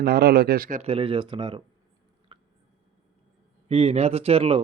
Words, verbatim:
నారా లోకేష్ గారు తెలియజేస్తున్నారు. ఈ నేత చీరలు